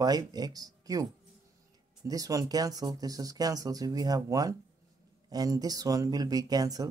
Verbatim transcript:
five x cubed. This one cancel, this is cancelled, so we have one, and this one will be cancelled.